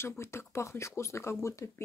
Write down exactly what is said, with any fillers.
будет так пахнуть вкусно, как будто